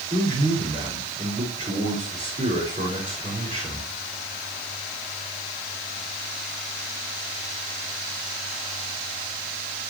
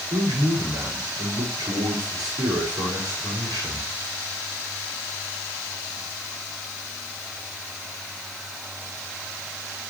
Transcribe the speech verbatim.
Who knew the man and looked towards the spirit for an explanation?